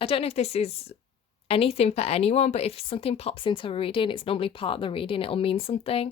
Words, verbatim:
I don't know if this is anything for anyone, but if something pops into a reading, it's normally part of the reading, it'll mean something.